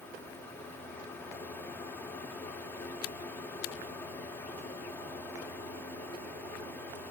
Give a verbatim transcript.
(no speech)